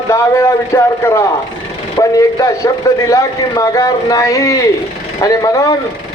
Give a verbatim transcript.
दहा वेळा विचार करा, पण एकदा शब्द दिला की माघार नाही. आणि म्हणून